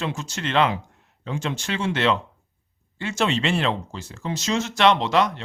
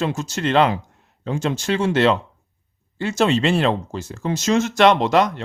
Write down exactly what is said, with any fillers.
점 구칠이랑 영 점 칠구인데요. 일 점 이 벤이라고 묻고 있어요. 그럼 쉬운 숫자 뭐다?